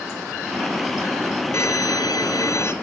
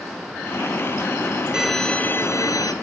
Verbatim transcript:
(no speech)